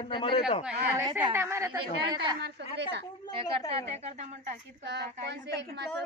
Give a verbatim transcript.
मारे